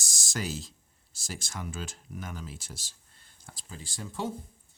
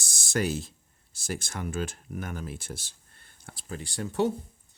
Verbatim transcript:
C, six hundred nanometers. That's pretty simple.